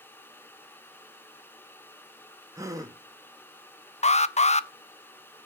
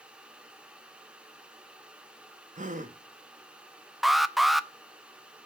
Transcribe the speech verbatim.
(no speech)